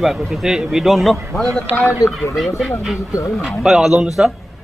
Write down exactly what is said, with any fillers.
भएको त्यो चाहिँ वी डोन्ट नो। मलाई त टायरले भेटेको जस्तो लाग्दैछ त्यो हैन। खै हलाउनुस् त।